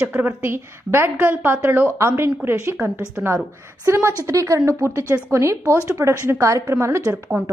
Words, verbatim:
చక్రవర్తి bad girl పాత్రలో అమ్రీన్ ఖురేషీ కనిపిస్తున్నారు. Cinema చిత్రీకరణను పూర్తి చేసుకుని పోస్ట్ ప్రొడక్షన్ కార్యక్రమాలను జరుపుకుంటున్నారు.